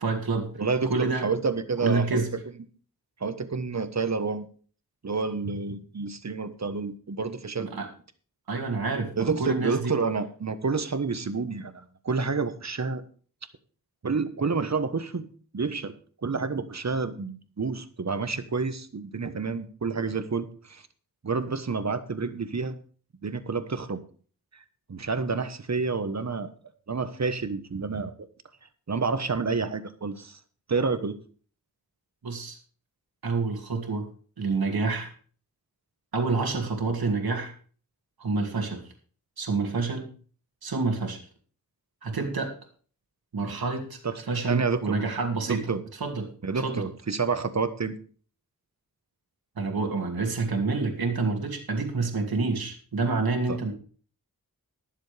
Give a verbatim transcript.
فايت كلاب، والله يا دكتور كل ده حاولت قبل كل ده كده، حاولت كذب. اكون حاولت اكون تايلر وان، اللي هو ال- الستريمر بتاع لول، وبرضه فشلت. ع- ايوه انا عارف، يا ما كل دكتور يا الناس دكتور دي. انا انا كل اصحابي بيسيبوني، انا كل حاجه بخشها، كل كل مشروع بخشه بيفشل، كل حاجه بخشها بتبوظ، بتبقى ماشيه كويس والدنيا تمام، كل حاجه زي الفل، مجرد بس ما بعدت برجلي فيها الدنيا كلها بتخرب. مش عارف ده نحس فيا ولا انا ولا انا فاشل في اللي انا ولا انا ما بعرفش اعمل اي حاجه خالص. إنت ايه رايك يا دكتور؟ بص، اول خطوة للنجاح، اول عشر خطوات للنجاح هما الفشل، ثم الفشل، ثم الفشل. هتبدأ مرحلة طب ثانيه يا فشل دكتور، ونجاحات بسيطة. دكتور اتفضل يا دكتور اتفضل. في سبع خطوات تاني. انا بقول انا لسه هكمل لك، انت ما رضيتش اديك، ما سمعتنيش، ده معناه ان انت. طب